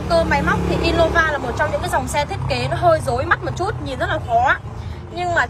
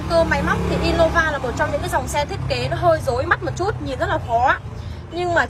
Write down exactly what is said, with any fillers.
Cơ máy móc thì Innova là một trong những cái dòng xe thiết kế nó hơi rối mắt một chút, nhìn rất là khó. Nhưng mà